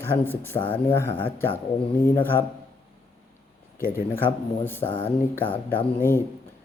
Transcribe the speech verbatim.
ท่านศึกษาเนื้อหาจากองค์นี้นะครับเกศเห็นนะครับมวลสารนี่กากดำนี่